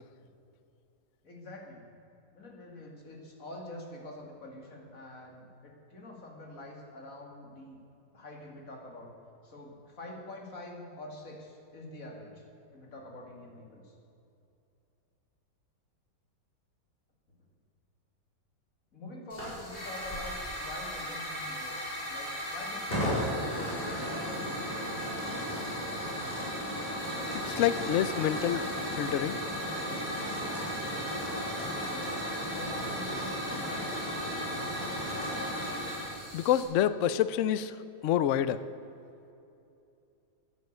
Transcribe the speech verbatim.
Exactly. You know, it- it's it's all just because of the pollution, and it you know somewhere lies around the height if we talk about. So five point five or six is the average if we talk about Indian peoples. Moving forward, if we talk about why consumption is more, like why do people consume more than ever before? It's like less mental filtering. Because the perception is more wider.